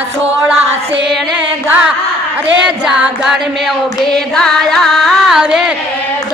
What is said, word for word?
सोला सेने गा अरे जागरण में उगे गाया वे